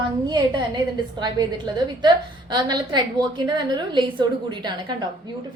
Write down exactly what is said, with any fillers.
ഭംഗിയായിട്ട് തന്നെ ഇത് ഡിസ്ക്രൈബ് ചെയ്തിട്ടുള്ളത് വിത്ത് നല്ല ത്രെഡ് വർക്കിന്റെ തന്നെ ഒരു ലേസോട് കൂടിയിട്ടാണ്. കണ്ടോ, ബ്യൂട്ടിഫുൾ